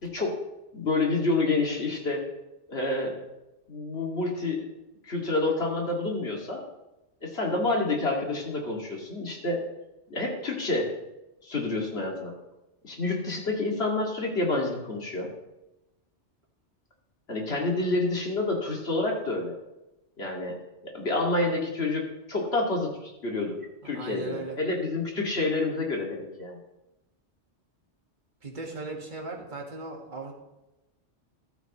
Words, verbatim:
çok böyle vizyonu geniş işte e, bu multi kültürel ortamlarda bulunmuyorsa e, sen de mahalledeki arkadaşınla konuşuyorsun. İşte ya hep Türkçe sürdürüyorsun hayatına. Şimdi yurt dışındaki insanlar sürekli yabancılık konuşuyor. Hani kendi dilleri dışında da turist olarak da öyle. Yani bir Almanya'daki çocuk çok daha fazla turist görüyordur Türkiye'de. Hele bizim küçük şehirlerimize göre demek yani. Bir de şöyle bir şey var. Zaten o Avrupa